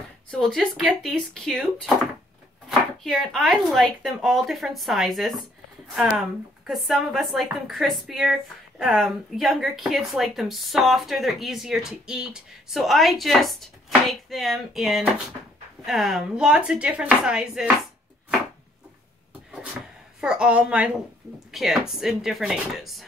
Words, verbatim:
So we'll just get these cubed here, and I like them all different sizes um, because some of us like them crispier. Um, younger kids like them softer. They're easier to eat. So I just make them in um, lots of different sizes for all my kids in different ages.